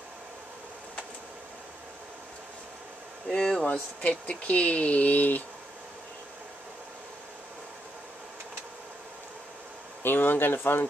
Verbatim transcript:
Who wants to take the key? Anyone gonna find